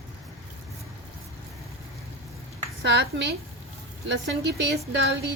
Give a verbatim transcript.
साथ में लहसुन की पेस्ट डाल दी